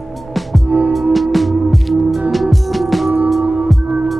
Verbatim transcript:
(no speech)